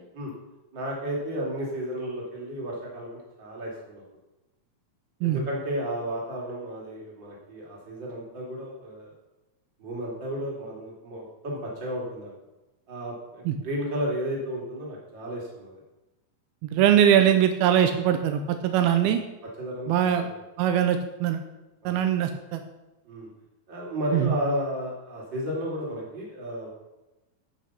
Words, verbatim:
హ్మ్. నాకైతే అన్ని సీజన్‌లలోకెళ్ళి వర్షాకాలం అంటే చాలా ఇష్టం నాకు. హ్మ్. ఎందుకంటే ఆ వాతావరణం అది మనకి ఆ సీజన్ అంతా గూడా ఆహ్, భూమి అంతా గూడా మొ మొత్తం పచ్చగా ఉంటుందక్కడ. ఆ హ్మ్. గ్రీన్ కలర్ ఏదైతే ఉంటుందో నాకు చాలా ఇష్టం అది. గ్రీనరీ అనేది మీరు చాలా ఇష్టపడతారు. పచ్చదనాన్ని పచ్చదనం బా హ్మ్. బాగా నచ్చుతుందన అవును. తనాన్ని నచ్చుతారు. హ్మ్. ఆహ్, మరియు హుహు. ఆహ్, ఆ సీజన్‌లో గూడా మనకి ఆహ్